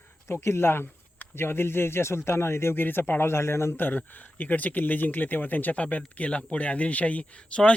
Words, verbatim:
तो किल्ला जेव्हा दिल्लीच्या सुलतानाने देवगिरीचा पाडाव झाल्यानंतर इकडचे किल्ले जिंकले तेव्हा त्यांच्या ताब्यात केला. पुढे आदिलशाही सोळा